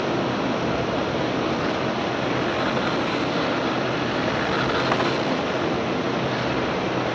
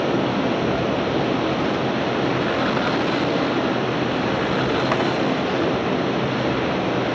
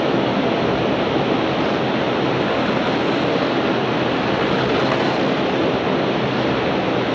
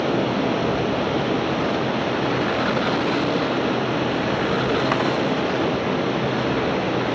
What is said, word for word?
(no speech)